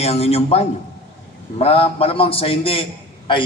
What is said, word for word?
ang inyong banyo. Malamang sa hindi